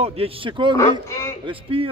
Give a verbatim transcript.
dieci secondi, respira.